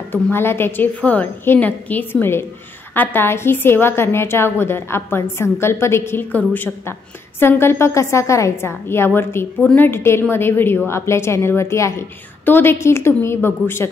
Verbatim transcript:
तुम्हाला त्याचे फळ हे नक्कीच मिळेल। आता ही सेवा करण्याच्या अगोदर आपण संकल्प देखील करू शकता। संकल्प कसा करायचा यावरती पूर्ण डिटेलमध्ये व्हिडिओ आपल्या चॅनलवरती आहे, तो देखील तुम्ही बघू शकता।